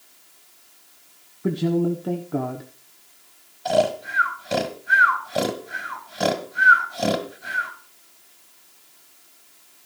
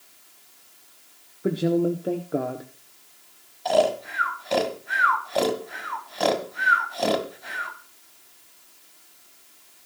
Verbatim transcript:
But gentlemen, thank God.